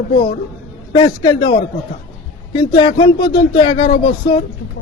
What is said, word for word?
পর pay scale দেওয়ার কথা, কিন্তু এখন পর্যন্ত এগারো বছর